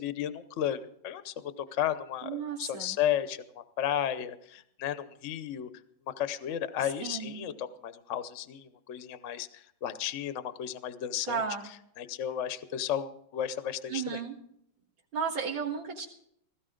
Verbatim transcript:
iria num clube. Agora se eu vou tocar numa num Nossa. sunset, numa praia, né, num rio, numa cachoeira, aí sim Sim. eu toco mais um housezinho, uma coisinha mais latina, uma coisinha mais dançante, Tá. né, que eu acho que o pessoal gosta bastante também. Uhum. Nossa, e eu nunca ti